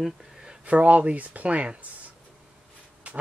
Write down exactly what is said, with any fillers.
for all these plants.